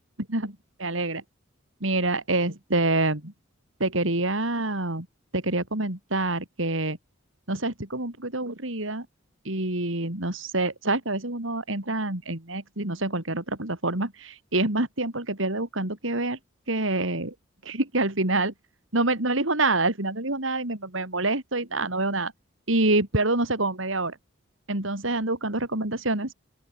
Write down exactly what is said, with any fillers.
Me alegra. Mira, este, te quería, te quería comentar que, no sé, estoy como un poquito aburrida y no sé, sabes que a veces uno entra en, en Netflix, no sé, en cualquier otra plataforma y es más tiempo el que pierde buscando qué ver que, que, que al final no me, no elijo nada, al final no elijo nada y me, me me molesto y nada, no veo nada y pierdo, no sé, como media hora. Entonces ando buscando recomendaciones